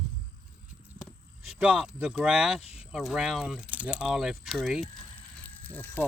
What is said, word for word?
stop the grass around the olive tree.